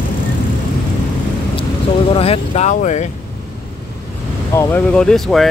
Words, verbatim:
So we're gonna head that way. Oh, maybe we go this way.